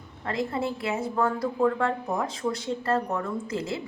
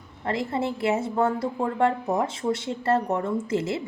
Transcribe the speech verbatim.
আর এখানে গ্যাস বন্ধ করবার পর সর্ষেটা গরম তেলে